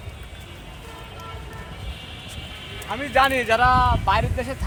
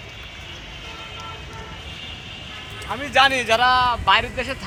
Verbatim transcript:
আমি জানি যারা বাইরের দেশে